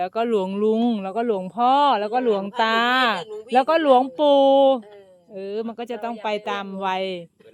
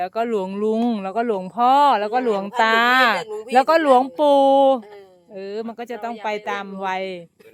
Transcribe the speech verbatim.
แล้วก็หลวงลุงแล้วก็หลวงพ่อแล้วก็หลวงตาแล้วก็หลวงปู่เออมันก็จะต้องไปตามวัย